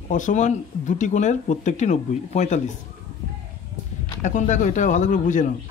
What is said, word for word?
অসমান দুটি কোণের প্রত্যেকটি নব্বই পঁয়তাল্লিশ। এখন দেখো এটা ভালো করে বুঝে নাও।